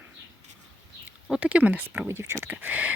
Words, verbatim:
Отакі в мене справи, дівчатка.